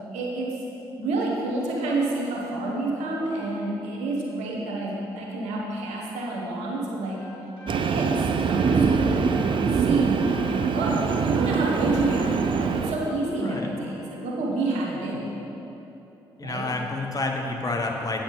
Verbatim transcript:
it, it's really cool to kind of see how far we've come, and it is great that I I can now pass that along to like my kids, um, so that they can see, look, look at how good you have it. Like it's so easy Right. nowadays. Like look what we have to do, You know, right? I'm I'm glad that you brought up, like,